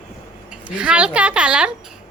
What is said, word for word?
হালকা কালার